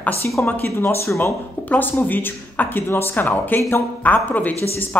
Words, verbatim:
assim como aqui do nosso irmão, o próximo vídeo aqui do nosso canal, ok? Então aproveite esse espaço.